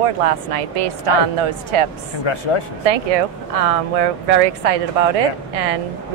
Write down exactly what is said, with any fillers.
last night based on those tips. Congratulations. Thank you. Um, we're very excited about it, yeah. and